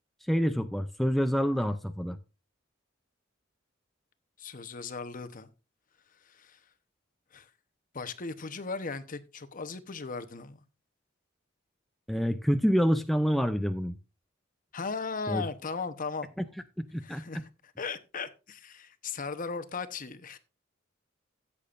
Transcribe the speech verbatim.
Şey de çok var. Söz yazarlığı da had safhada. Söz yazarlığı da. Başka ipucu var yani, tek çok az ipucu verdin ama. Ee, kötü bir alışkanlığı var bir de bunun. Ha, Evet. tamam tamam. Serdar Ortaç'ı.